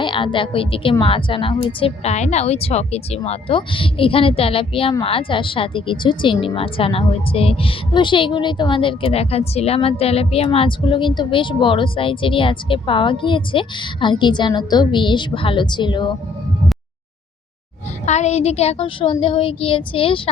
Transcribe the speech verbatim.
আর দেখো এদিকে মাছ আনা হয়েছে প্রায় না ওই ছ কেজি মতো। এখানে তেলাপিয়া মাছ আর সাথে কিছু চিংড়ি মাছ আনা হয়েছে, তো সেইগুলোই তোমাদেরকে দেখাচ্ছিলাম। আর তেলাপিয়া মাছগুলো কিন্তু বেশ বড় সাইজেরই আজকে পাওয়া গিয়েছে, আর কি জানো তো বেশ ভালো ছিল। আর এইদিকে এখন সন্ধে হয়ে গিয়েছে।